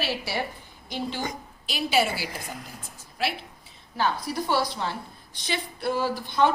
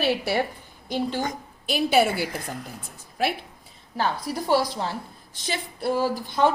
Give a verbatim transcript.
into interrogative sentences, right? Now, see the first one. Shift. Uh, the, how